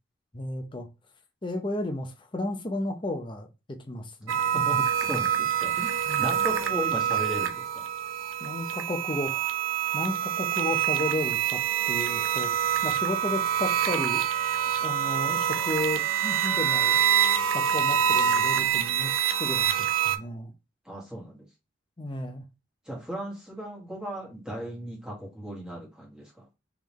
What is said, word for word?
えっと、英語よりもフランス語の方ができます。そうなんですか。何カ国語今喋れるんですか？何カ国語、何カ国語喋れるかっていうと、まあ、仕事で使ったり、あの、職でも資格を持ってるので、レベルとみっつぐらいですかね。あ、そうなんです。ええ。じゃあ、フランス語が第二カ国語になる感じですか？